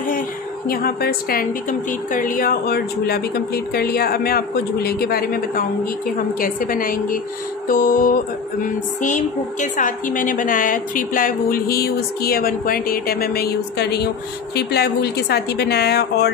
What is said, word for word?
है। यहाँ पर स्टैंड भी कंप्लीट कर लिया और झूला भी कंप्लीट कर लिया। अब मैं आपको झूले के बारे में बताऊँगी कि हम कैसे बनाएंगे। तो सेम हुक के साथ ही मैंने बनाया है, थ्री प्लाई वूल ही यूज़ की है, one point eight M M मैं यूज़ कर रही हूँ। थ्री प्लाई वूल के साथ ही बनाया और